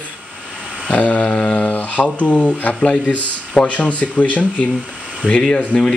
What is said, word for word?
uh, how to apply this Poisson's equation in various numerical